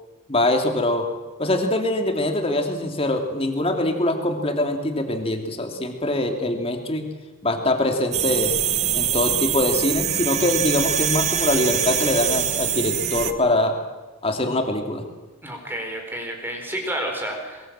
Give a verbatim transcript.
Va a eso, pero, o sea, ese término independiente, te voy a ser sincero, ninguna película es completamente independiente, o sea, siempre el mainstream va a estar presente en todo tipo de cine, sino que digamos que es más como la libertad que le dan al, al director para hacer una película. Ok, ok, ok. Sí, claro, o sea.